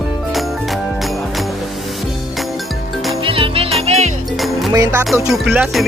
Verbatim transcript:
Minta tujuh belas ini.